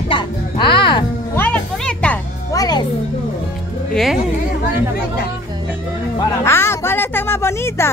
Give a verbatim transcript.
Ah. ¿Cuál es bonita? ¿Cuál es? ¿Qué? Ah, ¿cuál está más bonita?